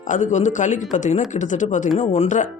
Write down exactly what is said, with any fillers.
அதுக்கு வந்து களிக்கு பார்த்திங்கன்னா கிட்டத்தட்ட பார்த்திங்கன்னா ஒன்றரை